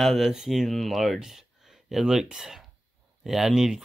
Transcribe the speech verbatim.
Now that's even large. It looks, yeah, I need to